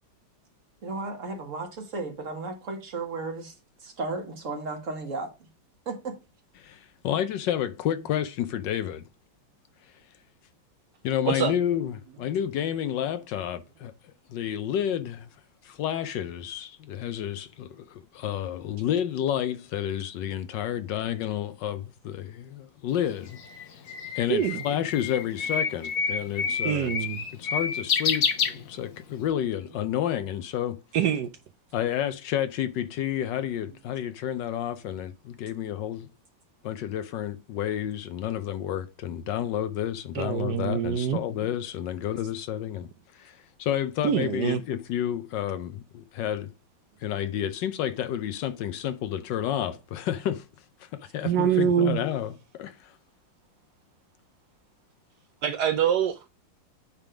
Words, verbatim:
You know what? I have a lot to say, but I'm not quite sure where to start, and so I'm not going to yet. Well, I just have a quick question for David. You know, my What's up? new my new gaming laptop, the lid flashes. It has this uh, lid light that is the entire diagonal of the lid, and it flashes every second, and it's uh, it's, Mm. it's hard to sleep. It's like really an- annoying, and so I asked ChatGPT, how do you how do you turn that off, and it gave me a whole bunch of different ways, and none of them worked. And download this, and download that, and Mm. install this, and then go to this setting. And so I thought maybe if, Mm. if you um, had an idea, it seems like that would be something simple to turn off, but I haven't figured that Um, out. Like I know